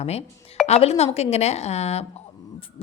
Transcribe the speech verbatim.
അവൽ നമുക്കിങ്ങനെ